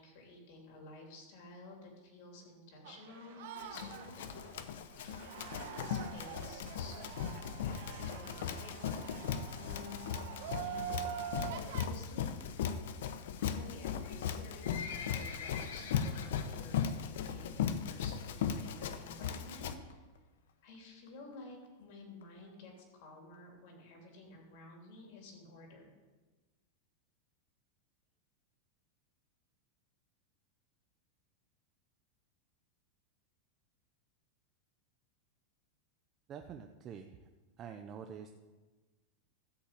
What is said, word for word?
creating a lifestyle that feels intentional and peaceful. Space, support, and unpredictable. And honestly, have you ever experienced a perfect storm where everything perfectly aligned? I feel like my mind gets calmer when everything around me is in order. Definitely. I noticed